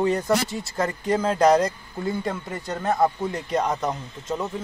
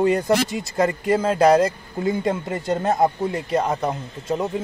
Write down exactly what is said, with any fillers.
तो ये सब चीज़ करके मैं डायरेक्ट कूलिंग टेम्परेचर में आपको लेके आता हूँ। तो चलो फिर